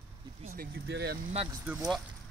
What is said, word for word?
qu'ils puissent récupérer un max de bois.